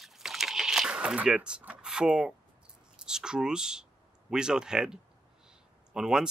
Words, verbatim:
You get four screws without head. On one